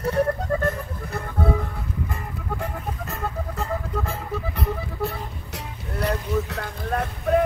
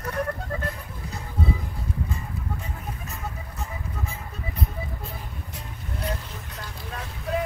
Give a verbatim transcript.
Le gustan las